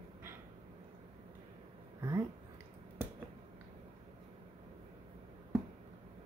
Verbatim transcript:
Đấy.